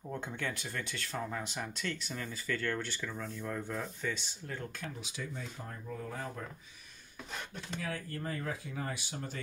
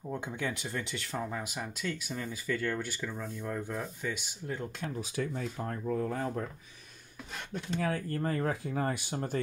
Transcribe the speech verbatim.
Welcome again to Vintage Farmhouse Antiques, and in this video we're just going to run you over this little candlestick made by Royal Albert. Looking at it, you may recognise some of the